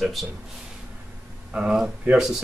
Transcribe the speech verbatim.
Simpson. Uh, here's the